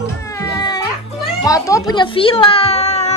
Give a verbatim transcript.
Mau tua punya villa.